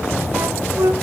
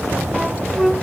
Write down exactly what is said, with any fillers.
(no speech)